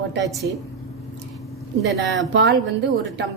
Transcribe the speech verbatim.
போட்டாச்சு. இந்த பால் வந்து ஒரு டம்ளர்